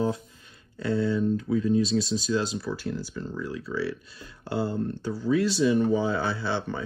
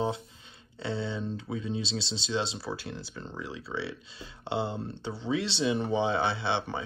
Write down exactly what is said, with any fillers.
off, and we've been using it since two thousand fourteen. It's been really great. Um, the reason why I have my